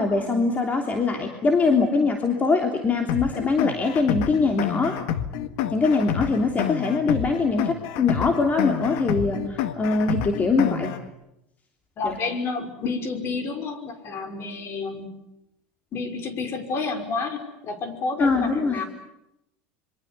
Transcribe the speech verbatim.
về xong sau đó sẽ lại giống như một cái nhà phân phối ở Việt Nam, xong nó sẽ bán lẻ cho những cái nhà nhỏ. Những cái nhà nhỏ thì nó sẽ có thể nó đi bán cho những khách nhỏ của nó nữa, thì, uh, thì kiểu kiểu như vậy. Là bên bê hai bê đúng không? Là về bê hai bê phân phối hàng hóa, là phân phối bên à, mặt hàng.